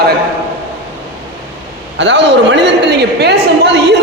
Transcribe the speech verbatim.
அதாவது ஒரு மனிதன்கிட்ட நீங்க பேசும்போது